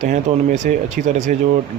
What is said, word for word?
हैं तो उनमें से अच्छी तरह से जो